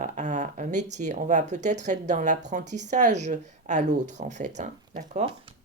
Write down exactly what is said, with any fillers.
à un métier. On va peut-être être dans l'apprentissage à l'autre, en fait. Hein, d'accord ?